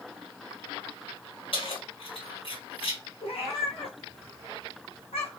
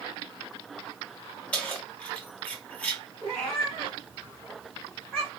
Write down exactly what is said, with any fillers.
(no speech)